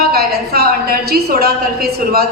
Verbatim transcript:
गायड्सचा under जी सोळा तर्फे सुरुवात